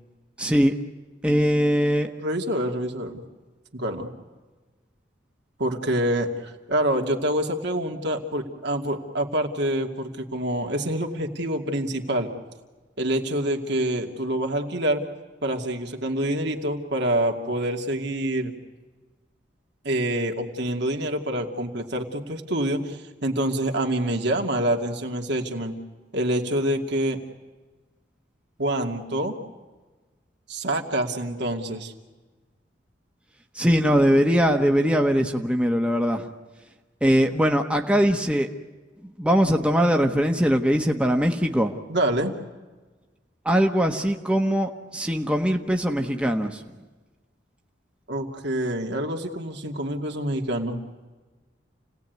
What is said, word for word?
Sí. eh, Revisa, a ver, revisa, a ver. Claro. Porque, claro, yo te hago esa pregunta, por- ah, por- aparte, porque como ese es el objetivo principal, el hecho de que tú lo vas a alquilar para seguir sacando dinerito, para poder seguir eh, obteniendo dinero para completar tu, tu estudio. Entonces, a mí me llama la atención ese hecho, man. El hecho de que cuánto sacas entonces. sí, no, debería, debería haber eso primero, la verdad. Eh, bueno, acá dice, vamos a tomar de referencia lo que dice para México, Dale. algo así como cinco mil pesos mexicanos. Ok, algo así como cinco mil pesos mexicanos.